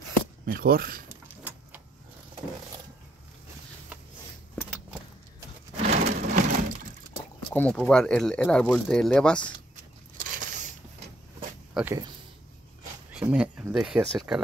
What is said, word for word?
mejor. Cómo probar el, el árbol de levas. Ok, déjeme, deje acercar